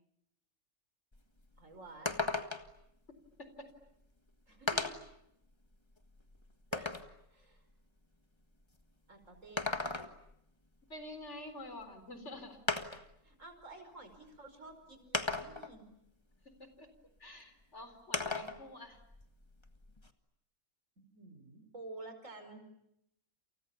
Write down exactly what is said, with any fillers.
หอยหวานอ่ะต่อเต้นเป็นยังไงหอยหวานอ้าวก็ไอหอยที่เขาชอบกินเอาหอยแมงภู่อ่ะปูละกัน